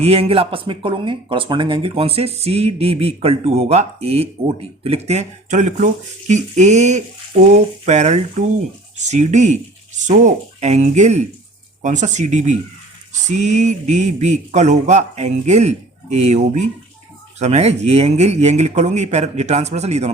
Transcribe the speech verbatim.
ये एंगल आपस में इक्वल होंगे, कॉरस्पॉन्डिंग एंगल कौन से, C D B equal to होगा ए ओ टी। तो लिखते हैं, चलो लिख लो कि ए ओ parallel to C D, so angle कौन सा, C D B, C D B equal होगा एंगल ए ओ बी। समझ आएगा, ये एंगल ये एंगल इक्वल होंगे, ये ट्रांसवर्सल, ये दोनों